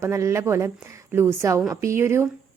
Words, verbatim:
അപ്പോൾ നല്ല പോലെ ലൂസാവും. അപ്പോൾ ഈ ഒരു